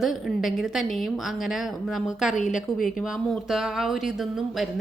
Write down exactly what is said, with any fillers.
അത് ഉണ്ടെങ്കിൽ തന്നെയും അങ്ങനെ നമുക്ക് കറിയിലൊക്കെ ഉപയോഗിക്കുമ്പോൾ ആ മൂത്ത ആ ഒരു ഇതൊന്നും വരുന്നില്ല.